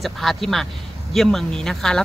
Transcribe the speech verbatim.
จะพาที่มาเยี่ยมเมืองนี้นะคะ